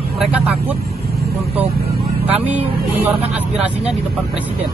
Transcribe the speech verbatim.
Mereka takut untuk kami menyuarakan aspirasinya di depan presiden.